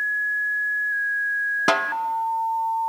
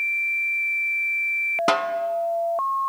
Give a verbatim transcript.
(no speech)